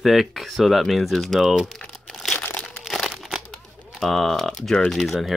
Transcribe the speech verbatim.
thick, so that means there's no uh, jerseys in here.